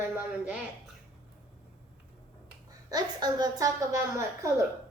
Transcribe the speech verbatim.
my mom and dad. Next, I'm going to talk about my color.